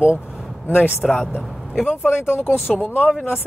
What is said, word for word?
bom na estrada. E vamos falar então no consumo. nove na